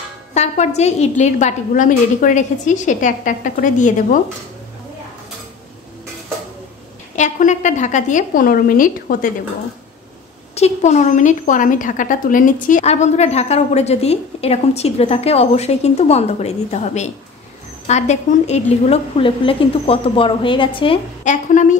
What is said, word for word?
তারপর যে ইডলির বাটিগুলো আমি রেডি করে রেখেছি সেটা একটা একটা করে দিয়ে দেব। এখন একটা ঢাকা দিয়ে পনেরো মিনিট হতে দেব। ঠিক পনেরো মিনিট পর আমি ঢাকাটা তুলে নিচ্ছি। আর বন্ধুরা, ঢাকার উপরে যদি এরকম ছিদ্র থাকে অবশ্যই কিন্তু বন্ধ করে দিতে হবে। আর দেখুন ইডলিগুলো ফুলে ফুলে কিন্তু কত বড় হয়ে গেছে। এখন আমি